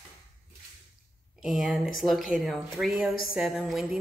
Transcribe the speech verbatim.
And it's located on three oh seven Windy